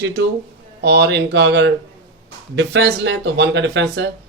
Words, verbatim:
to और इनका अगर डिफरेंस लें तो वन का डिफरेंस है